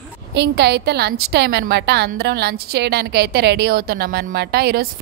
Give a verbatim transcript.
ఇంకైతే lunch time అనమాట. అందరం లంచ్ చేయడానికి అయితే రెడీ అవుతున్నాం అనమాట. ఈరోజు